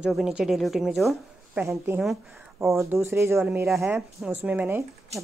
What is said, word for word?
जो भी नीचे डेली रूटीन में जो पहनती हूँ। और दूसरी जो अलमीरा है उसमें मैंने